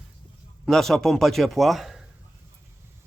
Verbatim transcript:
nasza pompa ciepła.